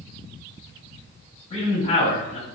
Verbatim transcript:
Freedom and power.